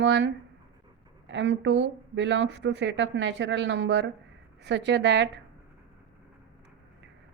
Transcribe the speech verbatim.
one m two belongs to set of natural number such that